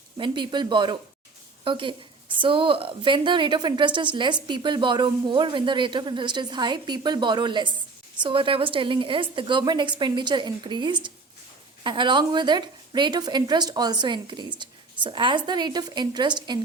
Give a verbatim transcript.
when people borrow. Okay, so when the rate of interest is less, people borrow more. When the rate of interest is high, people borrow less. So what I was telling is the government expenditure increased, and along with it, rate of interest also increased. So as the rate of interest increased,